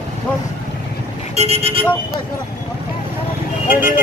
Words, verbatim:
Go. Go.